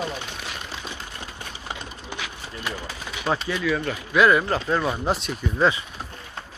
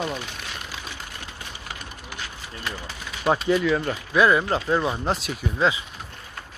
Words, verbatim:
Geliyor bak. Bak geliyor Emrah. Ver Emrah, ver bakın nasıl çekiyorsun, ver.